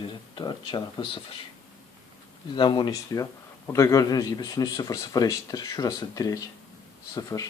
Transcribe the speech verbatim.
dört çarpı sıfır. Bizden bunu istiyor. Burada gördüğünüz gibi sinüs sıfır sıfır eşittir. Şurası direkt sıfır.